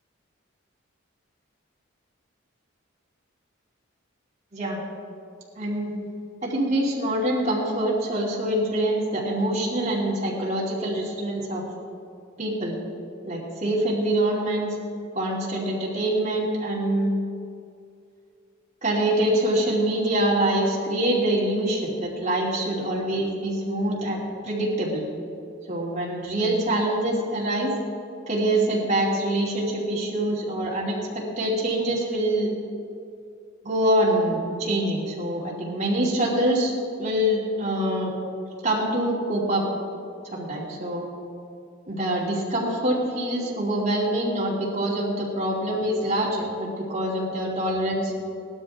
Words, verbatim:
Yeah, and I think these modern comforts also influence the emotional and psychological resilience of people, like safe environments, constant entertainment, and curated social media lives create the illusion that life should always be smooth and predictable. So, when real challenges arise, career setbacks, relationship issues, or unexpected changes will go on changing. So, I think many struggles will uh, come to cope up sometimes. So, the discomfort feels overwhelming not because of the problem is larger, but because of the tolerance